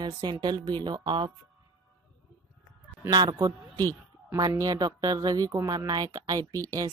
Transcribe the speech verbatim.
central bureau of narcotic माननीय doctor Ravikumar Nayak I P S